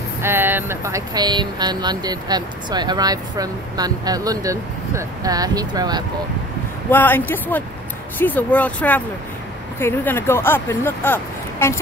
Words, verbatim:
Um, but I came and landed, um, sorry, arrived from Man uh, London uh, Heathrow Airport. Wow, and just what, she's a world traveler. Okay, we're going to go up and look up. And